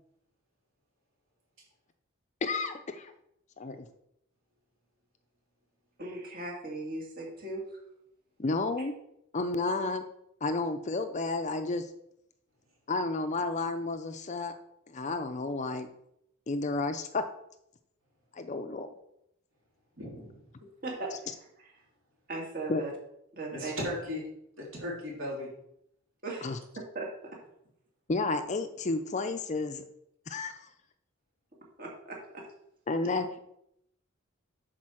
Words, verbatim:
Sorry. Hey, Kathy, you sick too? No, I'm not. I don't feel bad. I just, I don't know, my alarm wasn't set. I don't know why. Either I stopped. I don't know. I said that, that the turkey, the turkey belly. Yeah, I ate two places. And then